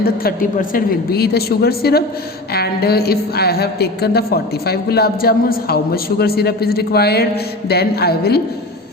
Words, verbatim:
the thirty percent will be the sugar syrup, and uh, if I have taken the forty-five gulab jamuns, how much sugar syrup is required, then I will